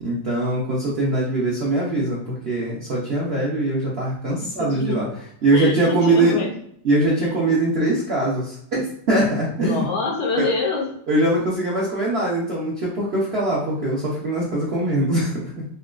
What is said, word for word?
Então, quando você terminar de beber, só me avisa, porque só tinha velho e eu já tava cansado de lá. E eu já tinha comido, em- Realmente. e eu já tinha comido em três casos. Nossa, meu Deus. Eu já não conseguia mais comer nada, então não tinha por que eu ficar lá, porque eu só fico nas casas comendo.